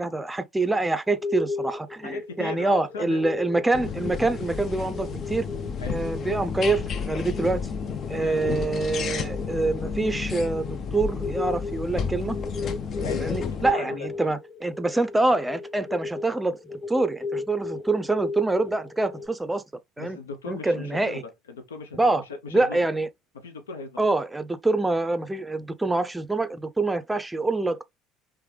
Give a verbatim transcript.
حاجتين، لا هي حاجات كتير الصراحه. يعني اه ال- المكان المكان المكان بيبقى انضف بكتير، آه، بيبقى مكيف غالبيه الوقت. آه، آه، مفيش آه، دكتور يعرف يقول لك كلمه، يعني لا يعني انت ما انت بس انت اه يعني انت, انت مش هتغلط في الدكتور، يعني انت مش هتغلط في الدكتور مثلا الدكتور ما يرد، لا انت كده هتتفصل اصلا، بس فاهم؟ الدكتور مش يمكن مش نهائي هيصدق، الدكتور مش هي- بقى. مش مش لا هيصدق، يعني مفيش دكتور هيصدق. اه الدكتور ما ما فيش الدكتور ما يعرفش يصدمك، الدكتور ما ينفعش يقول لك